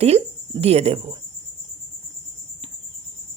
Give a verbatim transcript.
তিল দিয়ে দেব।